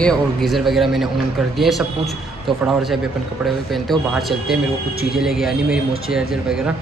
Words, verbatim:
और गीज़र वगैरह मैंने ऑन कर दिया है सब कुछ। तो फटाफट से अभी अपन कपड़े भी पहनते हो, बाहर चलते हैं। मेरे को कुछ चीज़ें लेके आनी, मेरी मॉइस्चराइज़र वगैरह